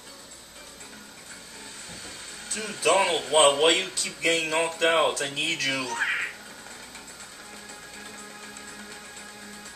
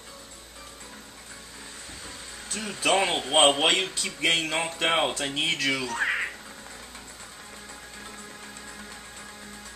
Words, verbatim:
Dude, Donald, why, why you keep getting knocked out? I need you.